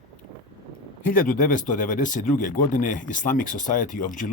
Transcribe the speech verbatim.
hiljadu devetsto devedeset druge. godine Islamic Society of